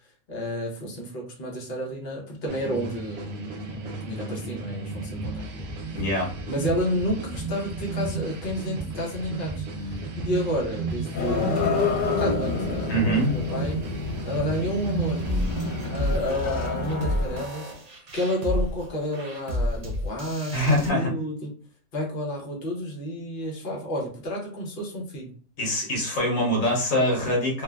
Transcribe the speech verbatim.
uh, foram, sempre foram acostumados a estar ali, na, porque também era onde comida aparecia, não é? Eles vão sempre lá. Yeah. Mas ela nunca gostava de ter casa, cães dentro de casa nem gatos. E agora, desde que um bocado antes, uhum. o meu pai, ela ganhou um amor a uma das cadelas, que ela dorme com a cadela lá no quarto, tudo, vai com ela à rua todos os dias, olha, trata como se fosse um filho. Isso, isso foi uma mudança radical.